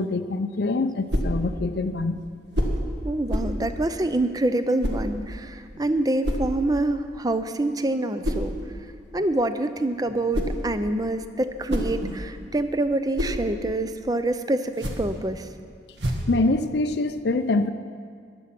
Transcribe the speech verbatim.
they can claim it's a vacated one. Oh wow, that was an incredible one. And they form a housing chain also. And what do you think about animals that create temporary shelters for a specific purpose? Many species build temporary